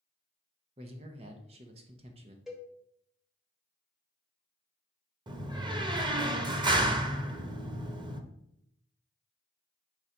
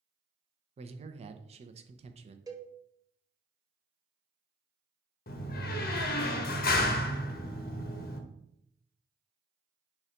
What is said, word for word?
Raising her head, she looks contemptuous.